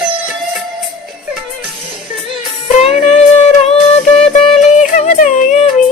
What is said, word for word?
(no speech)